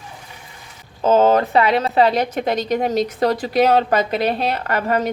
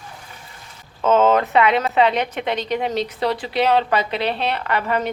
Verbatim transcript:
और सारे मसाले अच्छे तरीके से मिक्स हो चुके हैं और पक रहे हैं। अब हम